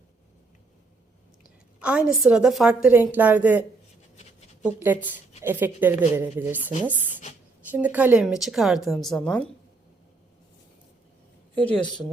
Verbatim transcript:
Aynı sırada farklı renklerde buklet efektleri de verebilirsiniz. Şimdi kalemimi çıkardığım zaman görüyorsunuz.